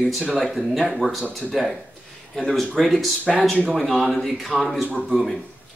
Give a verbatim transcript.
considered like the networks of today. And there was great expansion going on and the economies were booming.